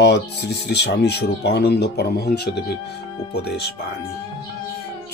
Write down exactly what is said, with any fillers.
শ্রী শ্রী স্বামী স্বরূপানন্দ পরমহংস দেবের উপদেশ বাণী।